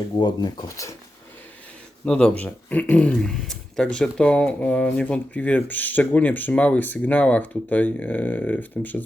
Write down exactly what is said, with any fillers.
Głodny kot. No dobrze. Także to niewątpliwie, szczególnie przy małych sygnałach tutaj w tym